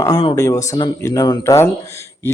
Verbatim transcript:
குர்ஆனுடைய வசனம் என்னவென்றால்